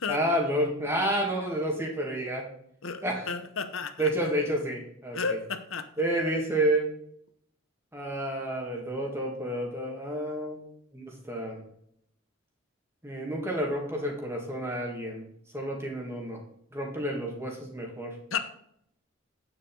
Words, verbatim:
Ah, no, ah, no, no, no, sí, pero ya. De hecho, de hecho, sí. Ok. Eh, dice, ah, de todo, todo, todo, todo. Ah, ¿dónde está? Eh, nunca le rompas el corazón a alguien, solo tienen uno. Rómpele los huesos mejor.